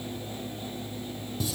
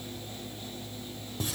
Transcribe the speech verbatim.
(no speech)